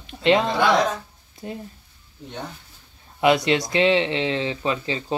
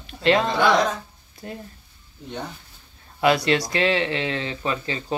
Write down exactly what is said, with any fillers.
Ya, sí. Ya. Así es que eh, cualquier cosa.